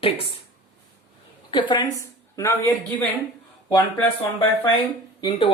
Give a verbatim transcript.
tricks. Okay friends, now here given one plus one by five into